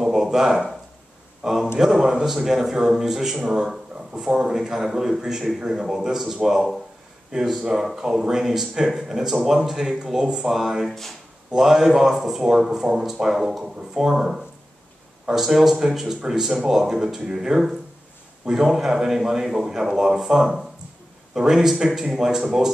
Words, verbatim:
about that. Um, the other one, and this again, if you're a musician or a performer of any kind, I'd really appreciate hearing about this as well, is uh, called Rainy's Pick. And it's a one-take, lo-fi, live off-the-floor performance by a local performer. Our sales pitch is pretty simple. I'll give it to you here. We don't have any money, but we have a lot of fun. The Rainy's Pick team likes to boast